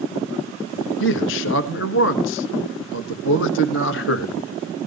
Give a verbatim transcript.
He has shot me once, but the bullet did not hurt.